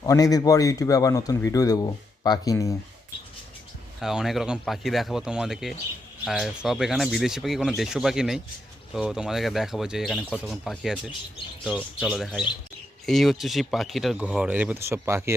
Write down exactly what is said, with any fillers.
অনেকদিন পর ইউটিউবে আবার নতুন ভিডিও দেবো পাখি নিয়ে। হ্যাঁ, অনেক রকম পাখি দেখাবো তোমাদেরকে। আর সব এখানে বিদেশি পাখি, কোনো দেশীয় পাখি নেই। তো তোমাদেরকে দেখাবো যে এখানে কত রকম পাখি আছে। তো চলো দেখা যায়। এই হচ্ছে সেই পাখিটার ঘর, এর ভেতর সব পাখি